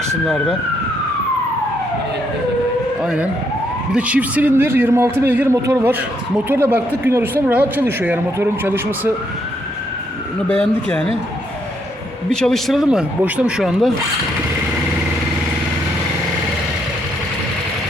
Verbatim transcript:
kısımlarda. Aynen. Bir de çift silindir yirmi altı beygir motor var. Motorla baktık Güner Ustam rahat çalışıyor. Yani motorun çalışmasını beğendik yani. Bir çalıştıralım mı? Boşta mı şu anda?